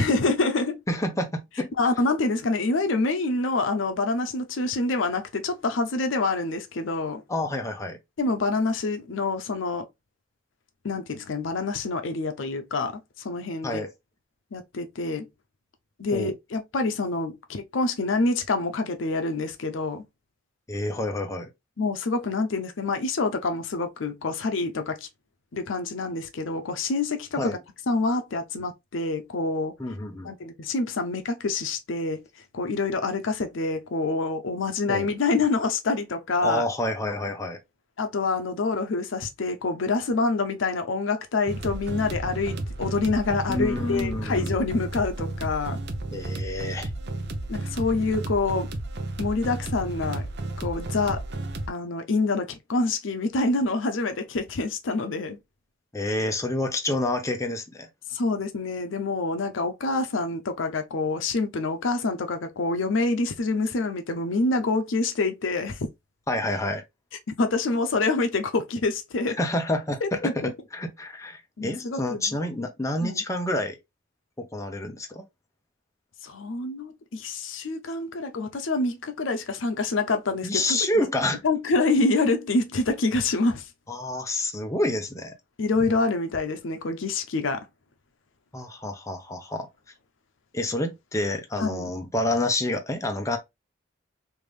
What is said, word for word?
まあ、あの、なんていうんですかね、いわゆるメインの、あの、バラナシの中心ではなくて、ちょっと外れではあるんですけど、ああ、はいはいはい。でもバラナシの、その、なんていうんですかね、バラナシのエリアというか、その辺ではい。やってて、で、おう。やっぱりその、結婚式何日間もかけてやるんですけど、ええ、はいはいはい。もうすごく、なんていうんですかね、まあ衣装とかもすごく、こう、サリーとか着る感じなんですけど、こう、親戚とかがはい。たくさんわーって集まって、こう、うんうんうん。なんていうんですか、神父さん目隠しして、こう、いろいろ歩かせて、こう、おまじないみおう。たいなのをしたりとああ、か、はいはいはいはい。あとは、あの、道路封鎖して、こう、ブラスバンドみたいな音楽隊とみんなで歩いて、踊りながらう歩いて会場にーん。向かうとか、ええなんかそういう、こう、盛りだくさんな、こう、ザ、あの、インドの結婚式みたいなのを初めて経験したので、ええ、それは貴重な経験ですね。そうですね。でも、なんかお母さんとかがこう、新婦のお母さんとかがこう、嫁入りする娘を見てもみんな号泣していて、はいはいはい。私もそれを見て号泣して、え、その、すごく、ちなみにな、何日はい、間ぐらい行われるんですか？そのいっしゅうかんくらいか、私はみっかくらいしか参加しなかったんです一けど、多分1週間。週間くらいやるって言ってた気がします。ああ、すごいですね。いろいろあるみたいですね、こう儀式が。ははははは。え、それって、あはい。の、バラナシが、え、あの、が、